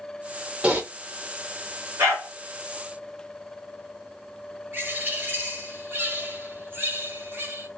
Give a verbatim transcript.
(no speech)